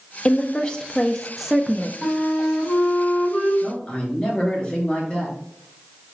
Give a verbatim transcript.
In the first place, certainly. Well, I never heard a thing like that.